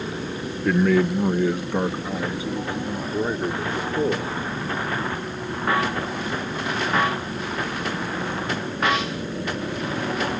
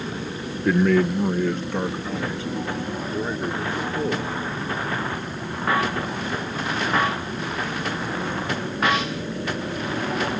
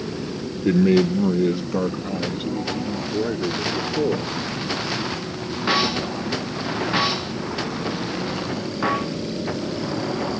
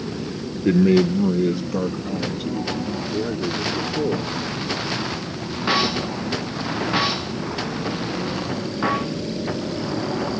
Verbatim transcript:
It made Maria's dark eyes even brighter than before.